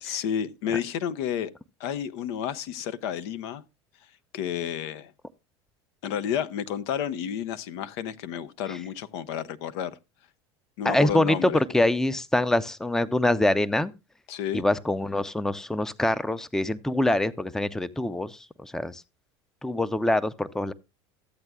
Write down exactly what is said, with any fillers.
Sí, me Ah, dijeron que hay un oasis cerca de Lima que en realidad me contaron y vi unas imágenes que me gustaron mucho como para recorrer. No me Es acuerdo el bonito nombre. porque ahí están las unas dunas de arena y Sí, vas con unos, unos, unos carros que dicen tubulares porque están hechos de tubos, o sea, es tubos doblados por todos lados.